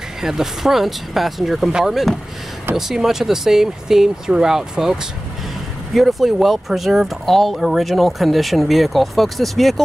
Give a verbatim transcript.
At the front passenger compartment, you'll see much of the same theme throughout, folks. Beautifully well preserved, all original condition vehicle. Folks, this vehicle